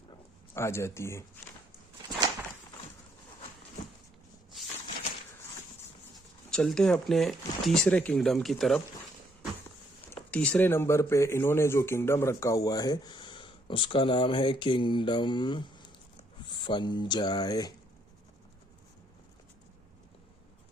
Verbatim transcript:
आ जाती है। चलते हैं अपने तीसरे किंगडम की तरफ। तीसरे नंबर पे इन्होंने जो किंगडम रखा हुआ है उसका नाम है किंगडम फंजाई।